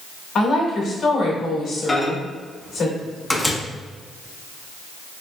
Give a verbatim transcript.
"I like your story, Holy Sir," said